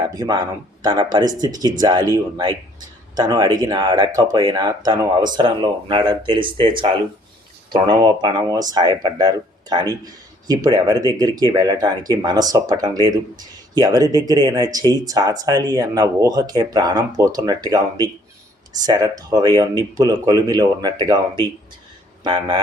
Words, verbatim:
అభిమానం, తన పరిస్థితికి జాలి ఉన్నాయి. తను అడిగినా అడగకపోయినా తను అవసరంలో ఉన్నాడని తెలిస్తే చాలు తృణమో పణమో సాయపడ్డారు. కానీ ఇప్పుడు ఎవరి దగ్గరికి వెళ్ళటానికి మనసు ఒప్పటం లేదు. ఎవరి దగ్గరైనా చెయ్యి చాచాలి అన్న ఊహకే ప్రాణం పోతున్నట్టుగా ఉంది. శరత్ హృదయం నిప్పుల కొలిమిలో ఉన్నట్టుగా ఉంది. నాన్న